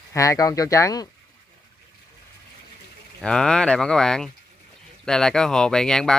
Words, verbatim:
hai con trâu trắng. Đó, đẹp không các bạn? Đây là cái hồ bề ngang ba